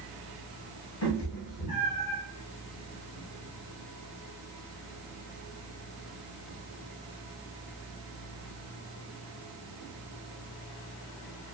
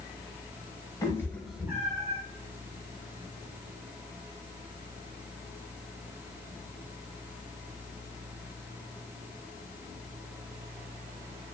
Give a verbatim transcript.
(no speech)